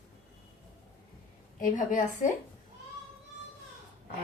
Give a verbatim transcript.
এইভাবে আছে।